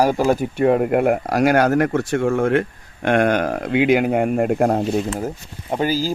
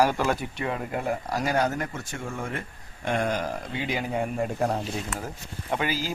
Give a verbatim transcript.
അകത്തുള്ള ചുറ്റുപാടുകൾ അങ്ങനെ അതിനെക്കുറിച്ചൊക്കെ ഉള്ള ഒരു വീഡിയോ ആണ് ഞാൻ ഇന്ന് എടുക്കാൻ ആഗ്രഹിക്കുന്നത്. അപ്പോൾ ഈ